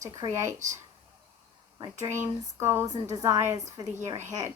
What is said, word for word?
to create my dreams, goals and desires for the year ahead.